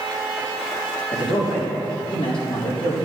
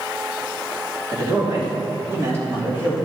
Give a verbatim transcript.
At the doorway, he met Mother Hilda.